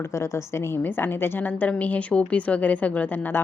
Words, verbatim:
करत असते नेहमीच. आणि त्याच्यानंतर मी हे शो पीस वगैरे सगळं त्यांना